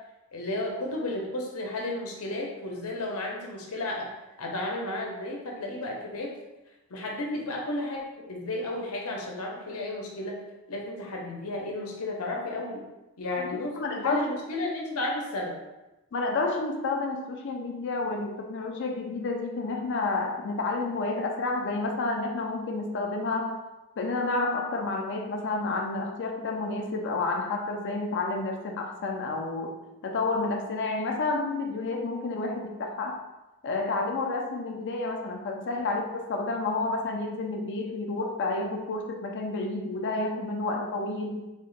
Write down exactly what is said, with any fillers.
اللي هي الكتب اللي بتخص حل المشكلات وازاي لو انا عندي مشكله اتعامل معاها ازاي، فتلاقيه بقى كتاب محدد لك بقى كل حاجه ازاي. اول حاجه عشان تعرفي تحلي اي مشكله لازم تحدديها ايه المشكله، تعرفي اول يعني نص حل المشكله ان انت تعرفي السبب. ما نقدرش نستخدم السوشيال ميديا والتكنولوجيا الجديدة دي في إن إحنا نتعلم هوايات أسرع، زي مثلا إن إحنا ممكن نستخدمها في إننا نعرف أكتر معلومات مثلا عن اختيار كتاب مناسب، أو عن حتى إزاي نتعلم نرسم أحسن أو نطور من نفسنا. يعني مثلا في فيديوهات ممكن الواحد يفتحها آه، تعلمه الرسم من البداية مثلا، فتسهل عليه القصة، بدل ما هو مثلا ينزل من البيت ويروح فهياخد كورس في مكان بعيد وده هياخد منه وقت طويل.